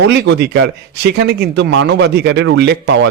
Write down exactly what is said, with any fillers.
মৌলিক অধিকার সেখানে কিন্তু মানবাধিকারের উল্লেখ পাওয়া